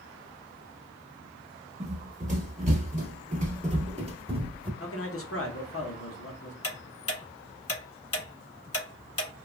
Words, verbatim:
How can I describe what followed those left?